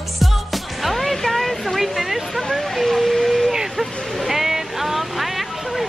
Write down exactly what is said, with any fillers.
Alright guys, so we finished the movie. And um, I actually